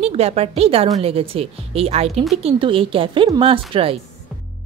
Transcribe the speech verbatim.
Unique ব্যাপারটাই দারুণ লেগেছে। এই আইটেমটি কিন্তু এই ক্যাফের মাস্ট ট্রাই।